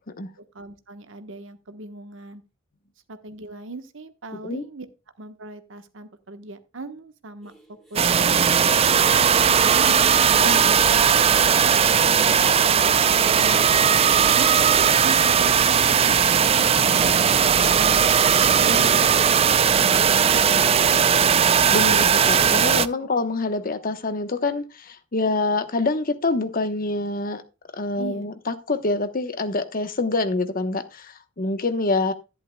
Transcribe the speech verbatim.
Mhm. Gitu, kalau misalnya ada yang kebingungan. Strategi lain sih paling Mhm. bisa memprioritaskan pekerjaan sama fokus ke jadi misalnya beberapa tugas yang dikerjakan langsung diselesaikan secara bertahap dan diprioritaskan dulu. Bener juga, karena memang kalau menghadapi atasan itu kan, ya kadang kita bukannya, Iya. eee, takut ya, tapi agak kayak segan gitu kan, Kak. Mungkin ya